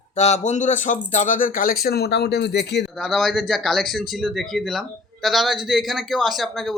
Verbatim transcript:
তা বন্ধুরা সব দাদাদের কালেকশন মোটামুটি আমি দেখিয়ে দাদা ভাইদের যা কালেকশন ছিল দেখিয়ে দিলাম। তা দাদা যদি এখানে কেউ আসে আপনাকে